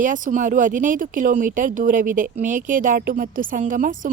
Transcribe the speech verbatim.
ಸುಮಾರು ಹದಿನೈದು ಕಿಲೋಮೀಟರ್ ದೂರವಿದೆ. ಮೇಕೆದಾಟು ಮತ್ತು ಸಂಗಮ ಸುಮಾರು